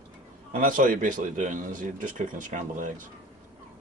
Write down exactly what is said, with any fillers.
And that's all you're basically doing, is you're just cooking scrambled eggs.